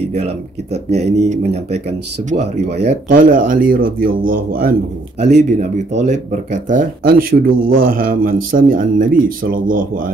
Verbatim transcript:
Di dalam kitabnya ini menyampaikan sebuah riwayat. Qala Ali radhiyallahu anhu. Ali bin Abi Thalib berkata, "Anshudullaha man sami'an Nabi sallallahu alaihi